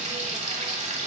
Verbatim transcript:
(no speech)